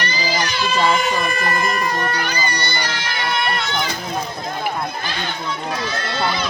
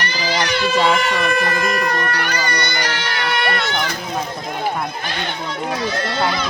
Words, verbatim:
ಅಂದರೆ ಅಕ್ಕಿ ಜಾಡ್ಸೋ ಜರಡಿ ಇರ್ಬೋದು, ಆಮೇಲೆ ಅಕ್ಕಿ ಶಾವಿಗೆ ಮಾಡ್ತಾರೆ ಅದಿರ್ಬೋದು,